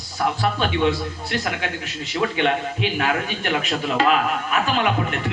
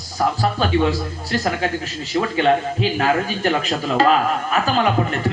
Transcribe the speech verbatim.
सातवा दिवस श्री सनकादिक ऋषीने शेवट केला. हे नारदजींच्या लक्षात आलं, वा आता मला पडले